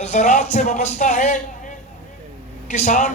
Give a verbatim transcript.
ज़राअत से वाबस्ता है। किसान